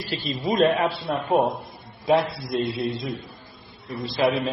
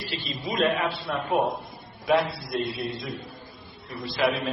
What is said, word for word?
c'est qu'il ne voulait absolument pas baptiser Jésus. Et vous savez